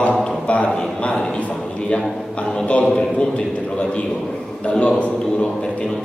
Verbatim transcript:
Quanto padri e madri di famiglia hanno tolto il punto interrogativo dal loro futuro perché non